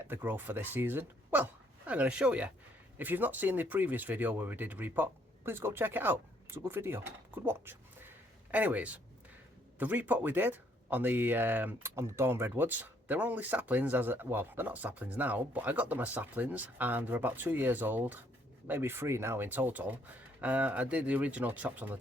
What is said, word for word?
the growth for this season? Well, I'm going to show you. If you've not seen the previous video where we did repot, please go check it out. It's a good video, good watch. Anyways, the repot we did on the um, on the Dawn Redwoods, they're only saplings as a, well, they're not saplings now, but I got them as saplings and they're about two years old, maybe three now in total. Uh, I did the original chops on the